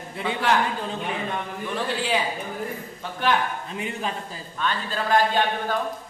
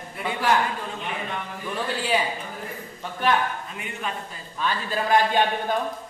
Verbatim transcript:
पक्का दोनों दोनों के लिए पक्का? अमीर भी खा सकता है। हाँ जी धर्मराज जी आप भी बताओ।